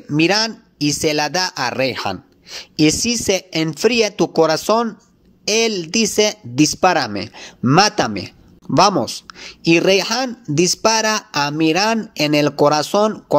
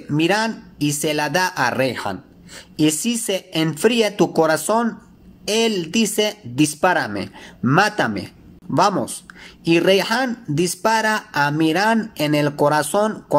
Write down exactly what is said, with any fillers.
miran y se la da a Rehan. Y si se enfría tu corazón, él dice, dispárame, mátame, vamos. Y Rehan dispara a Miran en el corazón